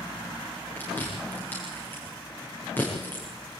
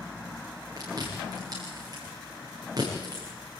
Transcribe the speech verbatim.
(no speech)